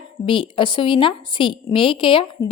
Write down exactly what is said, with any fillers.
B ಹಸುವಿನ, C ಮೇಕೆಯ,